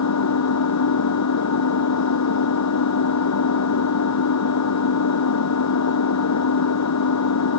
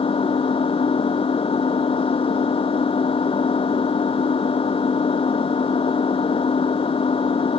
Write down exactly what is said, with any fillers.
(no speech)